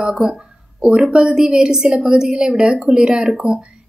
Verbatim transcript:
ஆகும். ஒரு பகுதி வேறு சில பகுதிகளை விட குளிராக இருக்கும்.